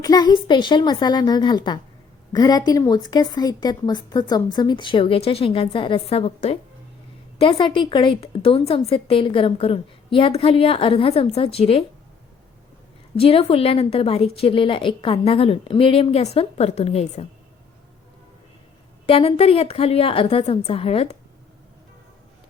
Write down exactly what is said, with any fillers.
कुठलाही स्पेशल मसाला न घालता घरातील मोजक्या साहित्यात मस्त चमचमीत शेवग्याच्या शेंगांचा रस्सा बघतोय। त्यासाठी कढईत दोन चमचे तेल गरम करून यात घालूया अर्धा चमचा जिरे। जिरे फुलल्यानंतर बारीक चिरलेला एक कांदा घालून मीडियम गॅसवर परतून घ्यायचा। त्यानंतर यात घालूया अर्धा चमचा हळद,